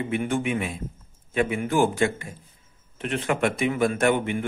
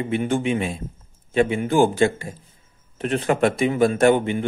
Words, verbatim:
बिंदु भी में या बिंदु ऑब्जेक्ट है तो जो उसका प्रतिबिंब बनता है वो बिंदु